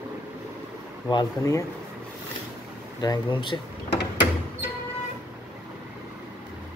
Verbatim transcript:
Balcony है drawing room से।